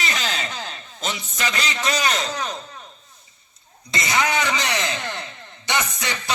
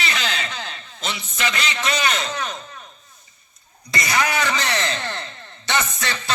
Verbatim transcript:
है उन सभी को बिहार में दस से